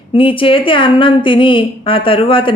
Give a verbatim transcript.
నీ చేతి అన్నం తిని ఆ తరువాత